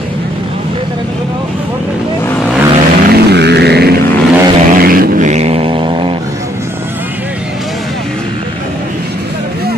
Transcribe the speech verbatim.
(no speech)